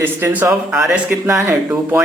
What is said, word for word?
distance of R S कितना है to